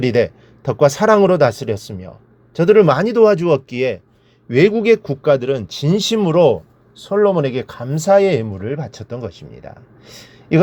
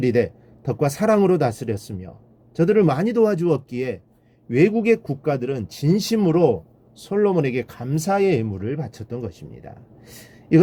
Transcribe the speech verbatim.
이래 덕과 사랑으로 다스렸으며 저들을 많이 도와주었기에 외국의 국가들은 진심으로 솔로몬에게 감사의 예물을 바쳤던 것입니다.